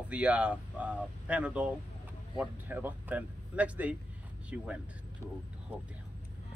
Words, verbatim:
the uh, uh, Panadol, whatever. Then next day, she went to the hotel.